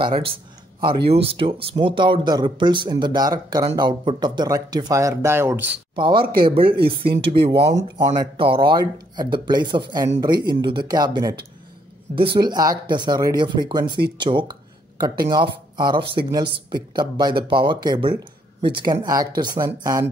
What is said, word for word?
ferrets are used to smooth out the ripples in the direct current output of the rectifier diodes. Power cable is seen to be wound on a toroid at the place of entry into the cabinet. This will act as a radio frequency choke, cutting off R F signals picked up by the power cable, which can act as an antenna